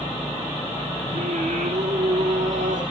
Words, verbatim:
(no speech)